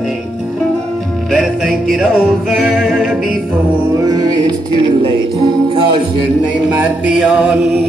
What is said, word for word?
Better think it over before it's too late, 'cause your name might be on